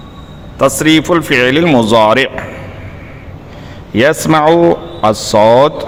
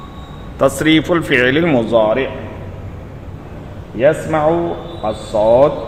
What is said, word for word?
തസ്രീഫുൽ ഫിഅലിൽ മുസാരി യസ്മഉ അസ്സാദ്